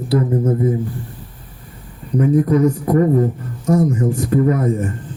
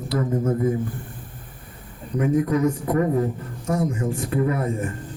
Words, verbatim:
домі новім. Мені колискову ангел співає.